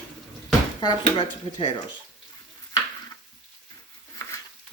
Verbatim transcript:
Cut up the red potatoes.